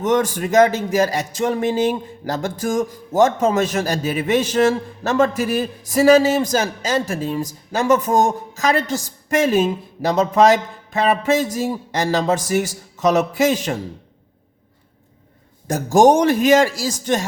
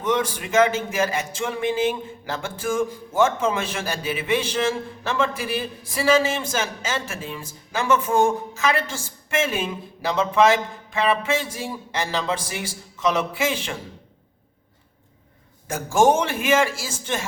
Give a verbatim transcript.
words regarding their actual meaning. Number two, word formation and derivation. Number three, synonyms and antonyms. Number four, correct spelling. Number five, paraphrasing. And number six, collocation. The goal here is to have